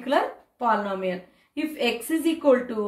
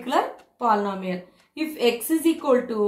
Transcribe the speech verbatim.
particular polynomial. If x is equal to